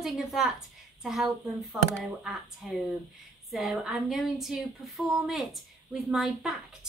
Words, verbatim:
of that to help them follow at home. So I'm going to perform it with my back